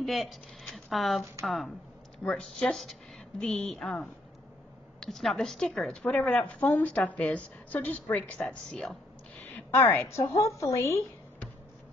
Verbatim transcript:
bit of um, where it's just the, um, it's not the sticker, it's whatever that foam stuff is, so it just breaks that seal. All right, so hopefully